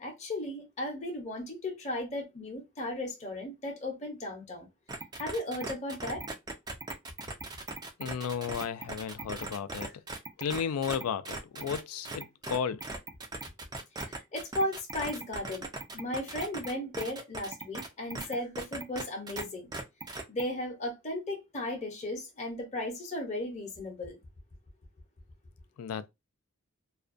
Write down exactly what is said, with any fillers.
Actually, I've been wanting to try that new Thai restaurant that opened downtown. Have you heard about that? No, I haven't heard about it. Tell me more about it. What's it called? It's called Spice Garden. My friend went there last week and said the food was amazing. They have authentic Thai dishes and the prices are very reasonable. That